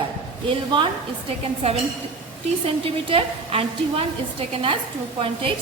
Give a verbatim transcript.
L one is taken seventy centimeter and T one is taken as two point eight